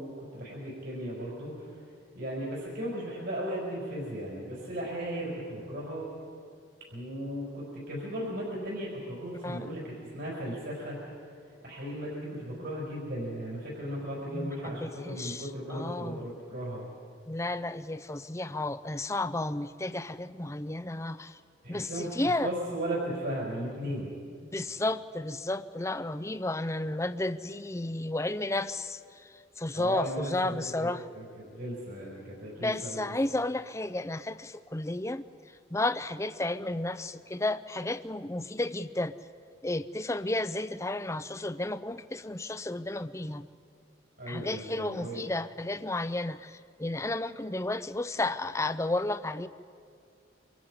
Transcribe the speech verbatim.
كنت باحب الكيميا برضه، يعني بس الكيميا ما كنتش باحبها أوي قد الفيزيا يعني، بس الأحياء هي اللي كنت باكرهها. وكنت كان في برضه مادة تانية كنت باكرهها في سنة أولى، كانت اسمها فلسفة. أحيي المادة دي كنت باكرهها جدًا يعني، أنا فاكر إن أنا طلعت بيها ما امتحان شفوي من حبيتهاش. كتر ما أنا كنت اه باكرهها. لا لا، هي فظيعة، آه، صعبة ومحتاجة حاجات معينة، بس تحسها ما فيها. بتتفص ولا بتتفهم الاتنين. بالظبط بالظبط، لا رهيبة. أنا المادة دي وعلم نفس اه فظاع علم نفس فظاع برضه كانت بصراحة. كانت غلسة يعني، كانت الغلسة بس عايزة أقول لك حاجة، أنا أخدت في الكلية بعض حاجات في علم النفس وكده، حاجات م- مفيدة جدا. إيه، بتفهم بيها ازاي تتعامل مع الشخص اللي قدامك، وممكن تفهم الشخص اللي قدامك بيها. ايوه حاجات حلوة بالظبط هو. ومفيدة، حاجات معينة. يعني أنا ممكن دلوقتي بص أ- أدور لك عليه